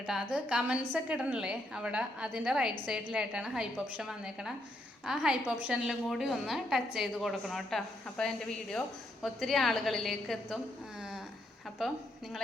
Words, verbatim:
കേട്ടോ. അത് കമൻസ് ഒക്കെ ഇടണല്ലേ അവിടെ, അതിൻ്റെ റൈറ്റ് സൈഡിലായിട്ടാണ് ഹൈപ്പ് ഓപ്ഷൻ വന്നേക്കണം. ആ ഹൈപ്പ് ഓപ്ഷനിലും കൂടി ഒന്ന് ടച്ച് ചെയ്ത് കൊടുക്കണം കേട്ടോ. അപ്പോൾ എൻ്റെ വീഡിയോ ഒത്തിരി ആളുകളിലേക്ക് എത്തും. അപ്പം നിങ്ങൾ